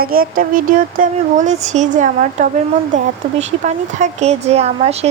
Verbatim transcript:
আগে একটা ভিডিওতে আমি বলেছি যে আমার টবের মধ্যে এত বেশি পানি থাকে যে আমার